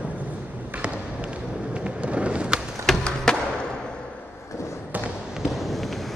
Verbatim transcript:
(no speech)